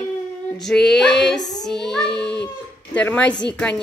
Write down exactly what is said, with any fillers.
Джесси, тормози, конечно.